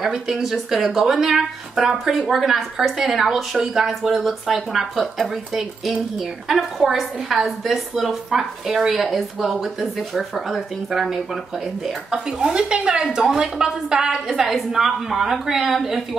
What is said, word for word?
Everything's just gonna go in there, but I'm a pretty organized person, and I will show you guys what it looks like when I put everything in here. And of course it has this little front area as well with the zipper for other things that I may want to put in there. But the only thing that I don't like about this bag is that it's not monogrammed, and if you